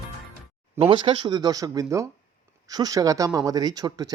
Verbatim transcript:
নমস্কার সুধী দর্শকবৃন্দ, সুস্বাগতম আমাদের এই ছোট্ট